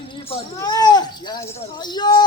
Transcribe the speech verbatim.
ஐயோ